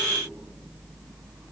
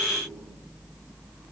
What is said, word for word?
(no speech)